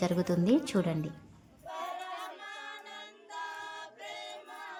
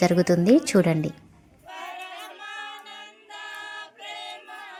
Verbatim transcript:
జరుగుతుంది. చూడండి.